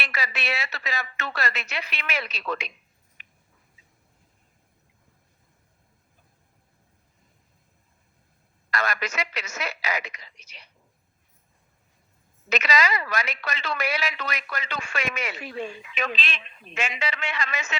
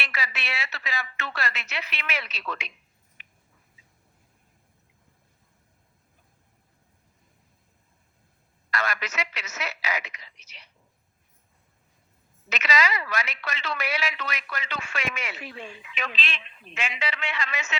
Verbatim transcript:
कर दी है तो फिर आप टू कर दीजिए फीमेल की कोटिंग। अब आप इसे फिर से ऐड कर दीजिए। दिख रहा है one equal to male and two equal to female, क्योंकि जेंडर में हमें सिर्फ